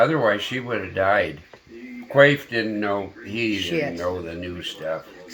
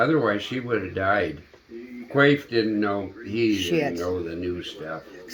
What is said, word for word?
Otherwise, she would have died. Quaife didn't know. He Shit. didn't know the new stuff.